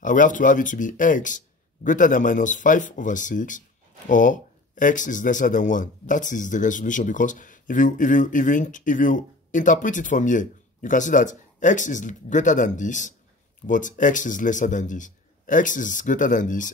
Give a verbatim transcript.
and we have to have it to be x greater than minus five over six, or x is lesser than one. That is the resolution, because if you if you if you if you interpret it from here, you can see that x is greater than this, but x is lesser than this. X is greater than this,